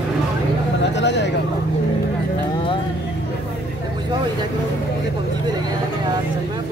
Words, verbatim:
चला जाएगा। हाँ, मुझे पबजी पे लेके आया यार।